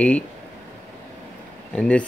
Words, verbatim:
eight, and this